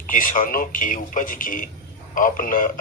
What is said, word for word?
किसानों की उपज की अपना